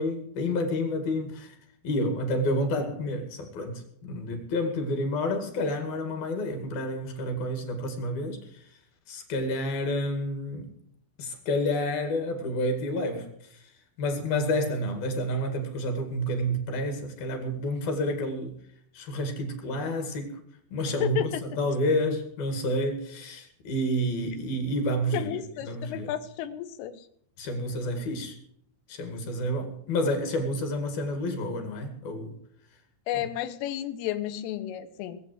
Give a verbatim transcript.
Pimba, timba, timba. E eu até me deu vontade de comer, só que pronto, não deu tempo, tive de ir embora. Se calhar não era uma má ideia comprarem uns caracóis da próxima vez. Se calhar, hum, se calhar aproveito e levo. Mas, mas desta não, desta não, até porque eu já estou com um bocadinho de pressa. Se calhar vou- vou-me fazer aquele churrasquito clássico, uma chamuça, talvez, não sei. E, e, e vamos ver, Chamuças, vamos também ver. faço chamuças. Chamuças é fixe. Chamuças é bom. Mas é, chamuças é uma cena de Lisboa, não é? Ou, É ou- mais da Índia, mas sim, é, sim.